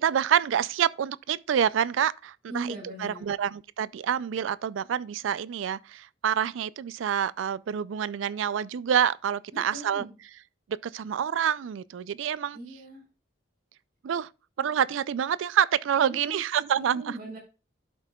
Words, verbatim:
kita bahkan nggak siap untuk itu ya kan, Kak. Entah Iya, itu bener. barang-barang kita diambil atau bahkan bisa ini ya, parahnya itu bisa, eee, berhubungan dengan nyawa juga kalau kita asal Mhm. deket sama orang gitu. Jadi emang Iya. aduh, perlu hati-hati banget ya, Kak, teknologi ini. Mhm mhm, bener.